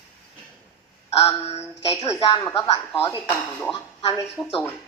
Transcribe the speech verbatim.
um, cái thời gian mà các bạn có thì tầm khoảng độ hai mươi phút rồi.